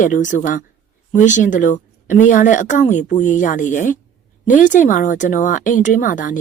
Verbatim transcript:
တယ်လို့ဆိုကငွေရှင်းတယ်လို့အမေကလည်းအကောင့်ငွေပိုးရေးရလေတယ်။နေ့ချိန်မှာတော့ကျွန်တော်ကအိမ်တွင်းမှာသာနေ